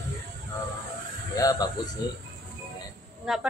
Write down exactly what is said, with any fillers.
uh, ya bagus sih. Nggak